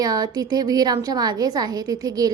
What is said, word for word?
तिथे विहीर आमच्या मागेच आहे, तिथे गेले